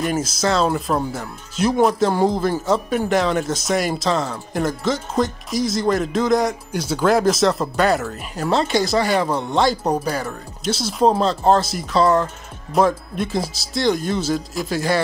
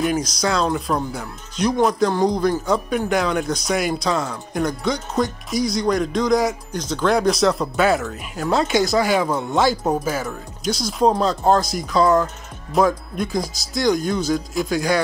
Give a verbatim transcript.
any sound from them. You want them moving up and down at the same time. And a good, quick, easy way to do that is to grab yourself a battery. In my case, I have a LiPo battery. This is for my R C car, but you can still use it if it has